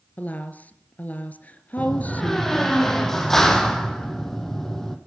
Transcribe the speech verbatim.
Alas, alas, how sweet was that!